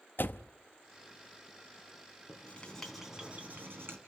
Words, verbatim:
(no speech)